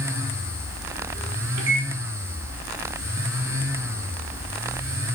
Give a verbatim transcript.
(no speech)